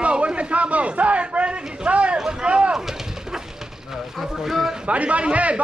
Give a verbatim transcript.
Where's the combo? He's tired, Brandon. He's tired. Let's go. Uppercut. Body, body, head.